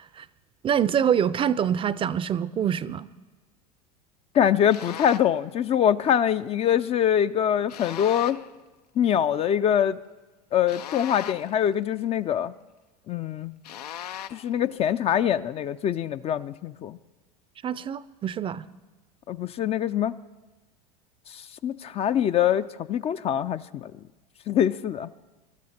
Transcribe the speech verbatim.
那你最后有看懂他讲了什么故事吗？感觉不太懂，就是我看了一个是一个很多鸟的一个呃动画电影，还有一个就是那个嗯，就是那个甜茶演的那个最近的，不知道有没有听说？沙丘？不是吧？呃，不是那个什么什么查理的巧克力工厂还是什么，是类似的。